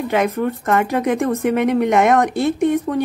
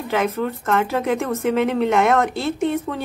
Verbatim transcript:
dry fruits काट रखे थे उसे मैंने मिलाया और एक टीस्पून